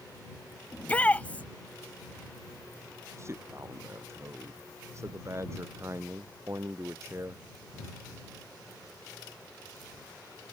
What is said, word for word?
Piss! Sit down there, Toad, said the badger kindly, pointing to a chair.